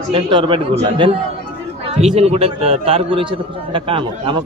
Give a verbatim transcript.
then तोर बैठ गुला देन ई जन गोटे तार गुरै छ त सेटा काम काम